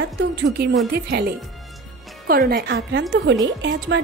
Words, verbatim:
মারাত্মক ঝুঁকির মধ্যে ফেলে। করোনায় আক্রান্ত হলে অ্যাজমার